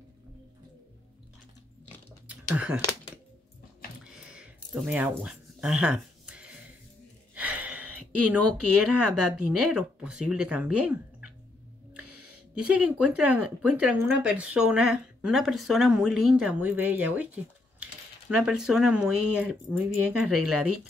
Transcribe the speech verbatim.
Ajá. Tome agua. Ajá. Y no quiera dar dinero, posible también. Dice que encuentran, encuentran una persona, una persona muy linda, muy bella, oye. Una persona muy, muy bien arregladita.